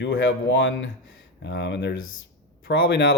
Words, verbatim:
do have one, um, and there's probably not